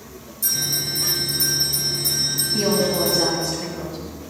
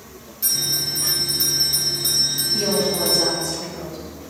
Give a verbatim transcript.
The old boy's eyes twinkled.